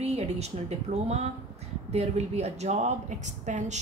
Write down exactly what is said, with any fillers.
additional diploma. There will be a job expansion